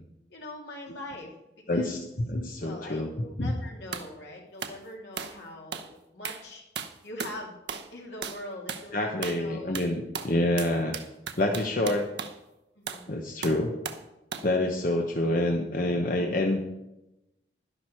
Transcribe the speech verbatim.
you know, my life That's because, that's so well, I you'll true. never know, right? You'll never know how much you have in the world, and you'll never Exactly. I know. mean, yeah, life is short. Mhm. That's true. That is so true. And and I and